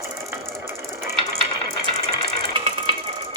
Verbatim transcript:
(no speech)